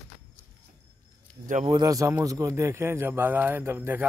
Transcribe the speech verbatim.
जब उधर से हम उसको देखे, जब भगाए तब देखा